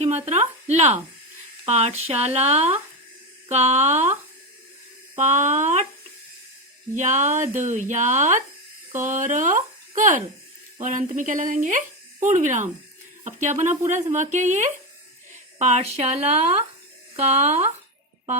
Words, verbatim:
की मात्रा ला, पाठशाला का पाठ याद याद कर कर, और अंत में क्या लगाएंगे, पूर्ण विराम। अब क्या बना पूरा वाक्य, ये पाठशाला का